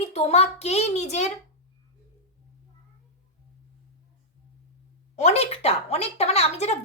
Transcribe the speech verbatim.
তোমাকেই নিজের অনেকটা অনেকটা মানে আমি যেটা